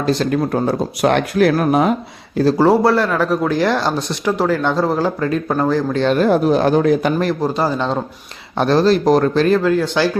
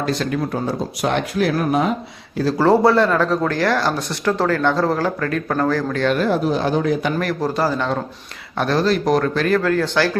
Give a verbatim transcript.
Forty centimetre வந்திருக்கும். So actually என்னென்னா இது குளோபலில் நடக்கக்கூடிய அந்த சிஸ்டத்தோடைய நகர்வுகளை ப்ரெடிக்ட் பண்ணவே முடியாது. அது அதோடைய தன்மையை பொறுத்து அது நகரும். அதாவது இப்போ ஒரு பெரிய பெரிய சைக்ளோ